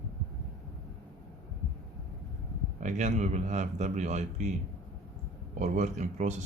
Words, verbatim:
Again, we will have W I P or work in process